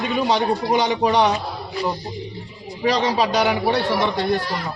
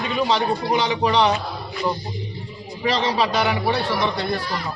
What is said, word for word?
మాది కుప్ప కులాలు కూడా ఉపయోగం పడ్డారని కూడా ఈ సందర్భంగా తెలియజేసుకుంటున్నాం.